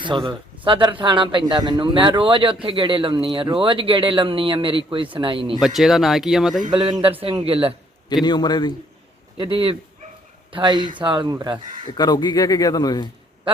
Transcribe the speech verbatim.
ਸਦਰ ਸਦਰ ਥਾਣਾ ਪੈਂਦਾ ਮੈਨੂੰ। ਮੈਂ ਰੋਜ਼ ਉੱਥੇ ਗੇੜੇ ਲਾਉਣੀ ਆ, ਰੋਜ਼ ਗੇੜੇ ਲਾਉਣੀ ਆ, ਮੇਰੀ ਕੋਈ ਸੁਣਾਈ ਨਹੀਂ। ਬੱਚੇ ਦਾ ਨਾਂ ਕੀ ਆ ਮਾਤਾ ਜੀ? ਬਲਵਿੰਦਰ ਸਿੰਘ ਗਿੱਲ। ਕਿੰਨੀ ਉਮਰ ਹੈ ਇਹਦੀ? ਇਹਦੀ ਅਠਾਈ ਸਾਲ ਉਮਰ ਆ। ਘਰੋਂ ਕੀ ਕਹਿ ਕੇ ਗਿਆ ਤੁਹਾਨੂੰ ਇਹ?